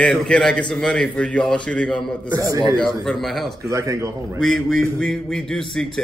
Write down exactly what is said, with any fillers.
And can I get some money for you all shooting on the sidewalk out in front of my house? Because I can't go home right we, now. We, we, we do seek to